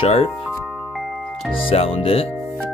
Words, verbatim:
Start. Sound it.